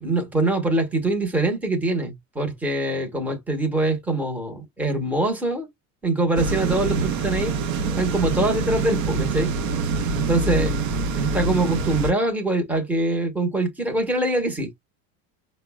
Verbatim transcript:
No, pues no, por la actitud indiferente que tiene, porque como este tipo es como hermoso en comparación a todos los otros que están ahí, están como todos detrás del po, ¿cachai? Entonces está como acostumbrado a que, cual- a que con cualquiera, cualquiera le diga que sí.